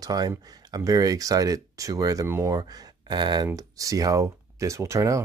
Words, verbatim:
time. I'm very excited to wear them more and see how this will turn out.